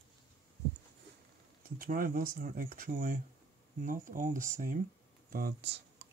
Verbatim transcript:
The drivers are actually not all the same, but